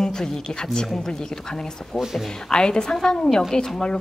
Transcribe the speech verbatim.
분리기, 같이 네. 공분리기도 가능했었고 네. 아이들 상상력이 정말로